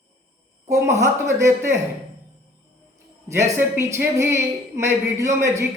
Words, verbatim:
को महत्व देते हैं। जैसे पीछे भी मैं वीडियो में जिक्र